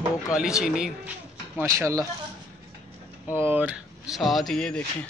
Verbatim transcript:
वो काली चीनी माशाल्लाह, और साथ ये देखें